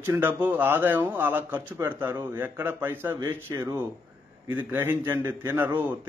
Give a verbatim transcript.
ఇచ్చిన డబ్బు ఆదాయం అలా ఖర్చు పెడతారు, ఎక్కడ పైసా వేస్ట్ చేయరు. ఇది గ్రహించండి. తినరు.